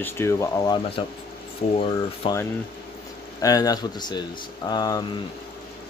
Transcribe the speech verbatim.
just do a lot of my stuff for fun, and that's what this is. Um,